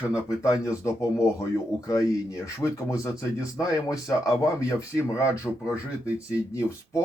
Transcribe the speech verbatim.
на питання з допомогою Україні. Швидко ми за це дізнаємося, а вам я всім раджу прожити ці дні в спокій.